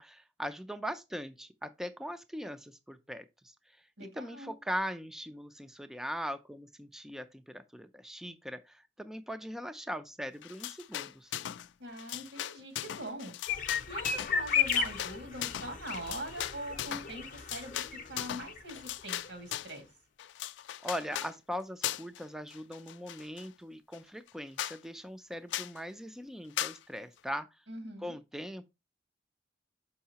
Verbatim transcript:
ajudam bastante, até com as crianças por perto. E também Legal. focar em um estímulo sensorial, como sentir a temperatura da xícara, também pode relaxar o cérebro em segundos. Ah, entendi, que bom. E essas palavras ajudam só na hora ou com o tempo o cérebro fica mais resistente ao estresse? Olha, as pausas curtas ajudam no momento e com frequência deixam o cérebro mais resiliente ao estresse, tá? Com Uhum. o tempo,